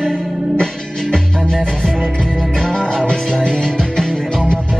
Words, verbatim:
I never fucked in a car, I was lying.